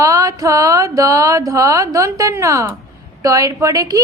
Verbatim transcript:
थ द ध দন্তন্য ট এর পরে কি